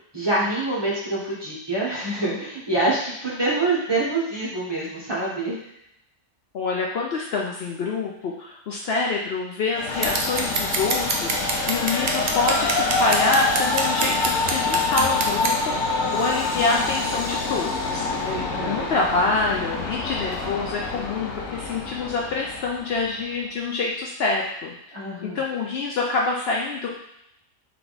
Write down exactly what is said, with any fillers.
Já ri em momentos que não podia, e acho que por nervo nervosismo mesmo, sabe. Olha, quando estamos em grupo, o cérebro vê as reações dos outros e o riso pode se espalhar como um jeito de se juntar ao grupo ou aliviar a tensão de todos. No Uhum. trabalho, rir de nervoso é comum porque sentimos a pressão de agir de um jeito certo. Aham. Então o riso acaba saindo